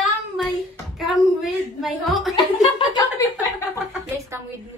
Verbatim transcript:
Come, my, come with my home. Come with my home. Yes, come with me.